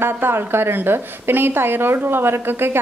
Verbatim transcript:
ആൾക്കാരുണ്ട്. പിന്നെ ഈ തൈറോയ്ഡ് ഉള്ളവർക്കൊക്കെ